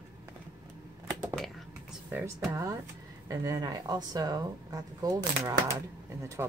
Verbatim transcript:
Yeah, so there's that. And then I also got the goldenrod in the twelve